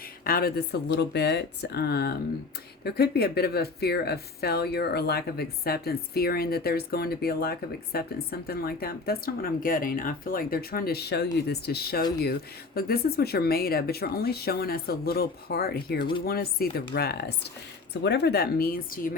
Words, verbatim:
out of this a little bit. Um, there could be a bit of a fear of failure or lack of acceptance, fearing that there's going to be a lack of acceptance, something like that. But that's not what I'm getting. I feel like they're trying to show you this to show you, look, this is what you're made of, but you're only showing us a little part here. We want to see the rest. So whatever that means to you,